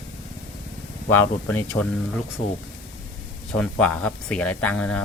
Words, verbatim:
วาล์วหลุดไปชนลูกสูบชนฝาครับเสียหลายตังค์เลยนะครับ